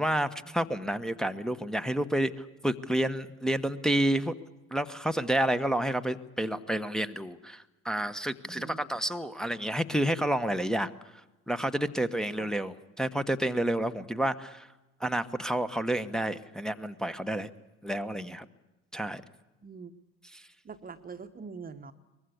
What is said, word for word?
ว่าถ้าผมนะมีโอกาสมีลูกผมอยากให้ลูกไปฝึกเรียนเรียนดนตรีพวกแล้วเขาสนใจอะไรก็ลองให้เขาไปไปลองไปลองเรียนดูอ่าฝึกศิลปะการต่อสู้อะไรอย่างเงี้ยให้คือให้เขาลองหลายๆอย่างแล้วเขาจะได้เจอตัวเองเร็วๆใช่พอเจอตัวเองเร็วๆแล้วผมคิดว่าอนาคตเขาอะเขาเลือกเองได้อันเนี้ยมันปล่อยเขาได้เลยแล้วอะไรอย่างเงี้ยครับใช่อืมหลักๆเลยก็คือมีเงินเนาะ